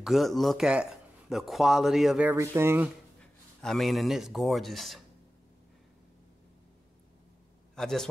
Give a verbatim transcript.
good look at the quality of everything. I mean, and it's gorgeous. I just